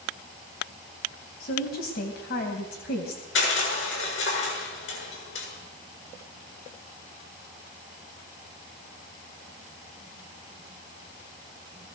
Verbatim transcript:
So each estate hired its priest.